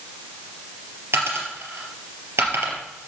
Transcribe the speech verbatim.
(no speech)